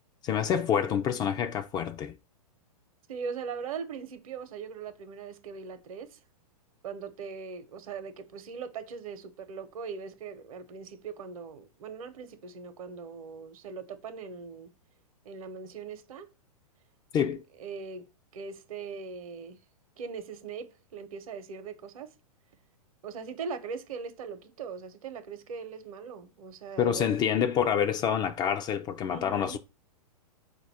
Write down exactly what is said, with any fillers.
Se me hace fuerte, un personaje acá fuerte. Sí, o sea, la verdad al principio, o sea, yo creo la primera vez que vi la tres cuando te, o sea, de que pues sí lo taches de súper loco y ves que al principio cuando, bueno, no al principio, sino cuando se lo topan en, en la mansión esta, Sí, eh, que este, ¿quién es Snape? Le empieza a decir de cosas. O sea, sí te la crees que él está loquito, o sea, sí te la crees que él es malo, o pero se sea, entiende por haber estado en la cárcel, porque mataron a ujú, su...